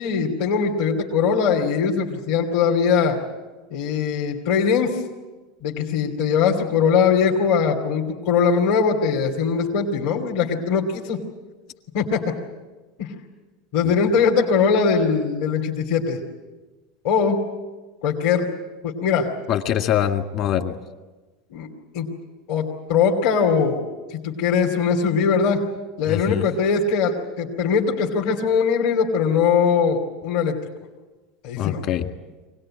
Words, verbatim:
sí, tengo mi Toyota Corolla y ellos ofrecían todavía eh, trade-ins, de que si te llevabas tu Corolla viejo a con un Corolla nuevo te hacían un descuento, y no, güey, la gente no quiso. Entonces sería un Toyota Corolla del, del ochenta y siete. O cualquier, pues, mira, Cualquier sedán moderno. in- o troca, o si tú quieres un S U V, ¿verdad? La- El único Ujú. detalle es que a- te permito que escoges un híbrido, pero no uno eléctrico. Ahí sí no. Ok.